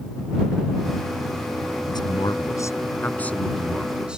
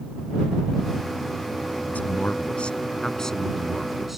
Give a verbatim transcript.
It's marvelous. Absolutely marvelous.